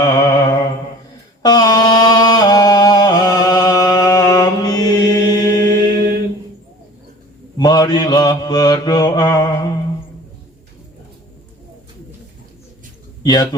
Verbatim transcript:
Amin. Marilah berdoa. Ya